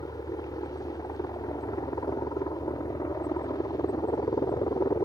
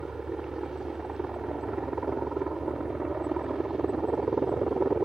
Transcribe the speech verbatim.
(no speech)